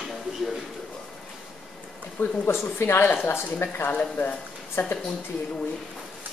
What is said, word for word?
E poi comunque sul finale la classe di McCaleb, sette punti lui.